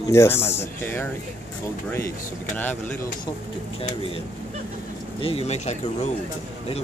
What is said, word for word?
Yes. Time has a hair full break, so we're gonna have a little hook to carry it. There you make like a road. Little